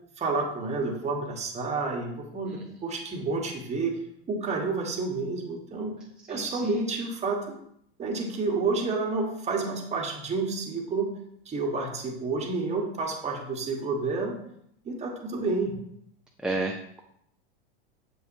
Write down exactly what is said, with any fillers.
falar com ela, eu vou abraçar e vou: "Olha, Uhum. poxa, que bom te ver", o carinho vai ser o mesmo. Então, é Sim, sim. somente o fato, né, de que hoje ela não faz mais parte de um ciclo que eu participo hoje, nem eu faço parte do ciclo dela, e tá tudo bem. É.